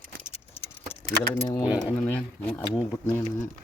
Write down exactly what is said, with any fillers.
Tanggalin na yung mga ano na yan, mga abubot na yan.